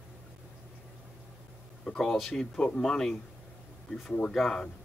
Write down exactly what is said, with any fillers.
because he'd put money before God.